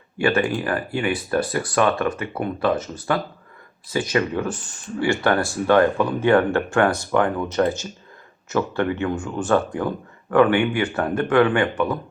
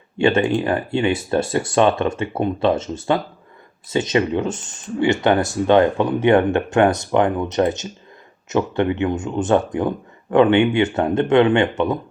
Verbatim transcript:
ya da yine istersek sağ taraftaki komut ağacımızdan seçebiliyoruz. Bir tanesini daha yapalım. Diğerinde prensip aynı olacağı için çok da videomuzu uzatmayalım. Örneğin bir tane de bölme yapalım.